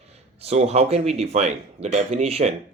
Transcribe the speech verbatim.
So how can we define the definition